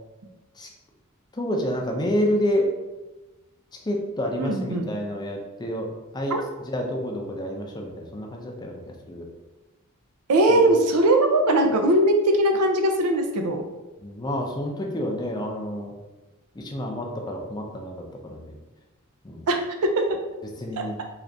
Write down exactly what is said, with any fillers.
当時はなんかメールでチケットありますみたいなのをやってよ、あいつ、じゃあどこどこで会いましょうみたいな、そんな感じだったような気がする。えー、でもそれの方がなんか運命的な感じがするんですけど。まあ、その時はね、あの、いちまん余ったから困ったなだったからね。うん、別に。